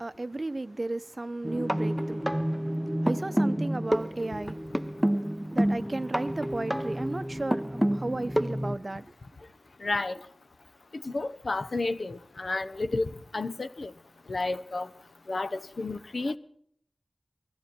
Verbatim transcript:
Uh, every week there is some new breakthrough. I saw something about A I that I can write the poetry. I'm not sure how I feel about that. Right. It's both fascinating and little unsettling. Like, uh, where does human create